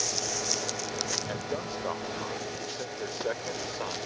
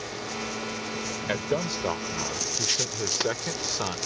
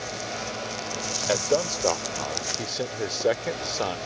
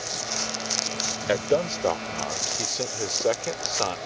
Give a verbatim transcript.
At Dunstafnarg he sent his second son